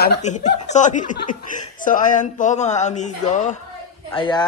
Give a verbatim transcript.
Auntie. Sorry. So, ayan po mga amigo. Ayan.